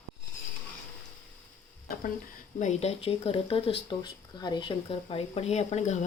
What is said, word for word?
आपण मैद्याचे करतच असतो खारे शंकरपाळे, पण हे आपण गव्हा